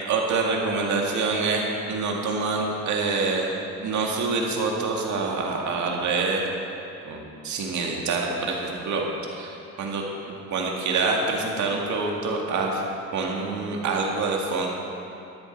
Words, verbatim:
Otra recomendación es no tomar, eh, no subir fotos a, a redes sin editar. Por ejemplo, cuando, cuando quieras presentar un producto, haz, pon un- algo de fondo